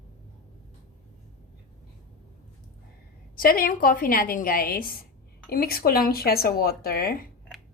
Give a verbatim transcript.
So, ito yung coffee natin, guys. I-mix ko lang siya sa water.